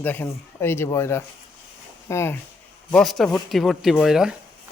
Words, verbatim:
দেখেন এই যে বয়রা, হ্যাঁ বস্তা ভর্তি ভর্তি বয়রা।